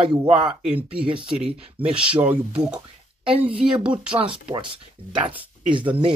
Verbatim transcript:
you are in P H City, make sure you book Enviable Transports. That is the name.